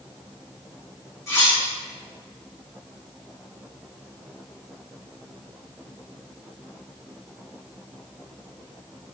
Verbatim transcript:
(no speech)